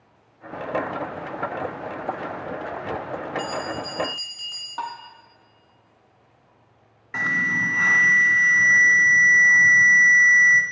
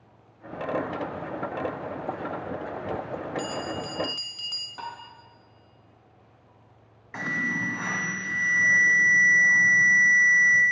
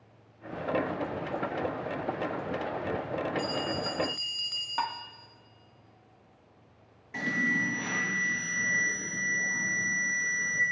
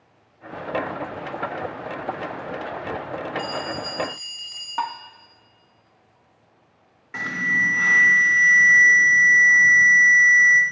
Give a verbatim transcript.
(no speech)